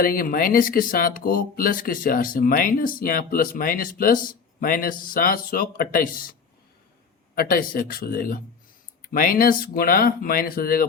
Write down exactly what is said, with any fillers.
करेंगे माइनस के सात को प्लस के चार से, माइनस यहाँ प्लस माइनस प्लस माइनस सात सौ अट्ठाईस अट्ठाईस एक्स हो जाएगा, माइनस गुणा माइनस हो जाएगा